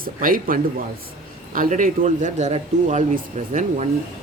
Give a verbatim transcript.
pipe and valves. Already I told that there are two valves present, one